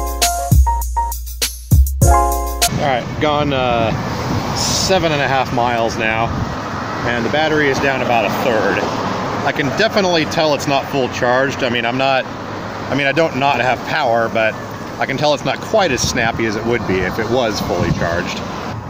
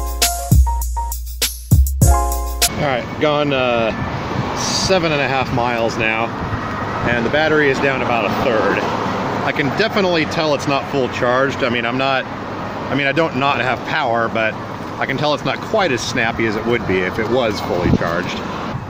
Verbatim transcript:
All right, gone uh, seven and a half miles now, and the battery is down about a third. I can definitely tell it's not full charged. I mean, I'm not, I mean, I don't not have power, but I can tell it's not quite as snappy as it would be if it was fully charged.